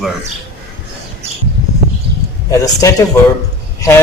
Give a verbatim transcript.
verb. As a stative verb,